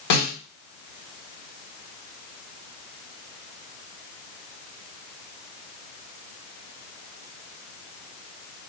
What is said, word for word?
(no speech)